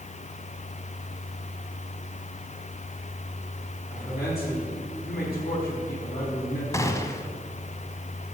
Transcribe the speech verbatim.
Nancy, you may torture people. I will never.